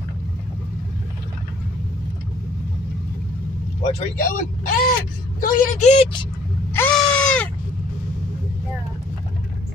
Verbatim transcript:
Watch where you're going. Ah! Go hit a ditch! Ah!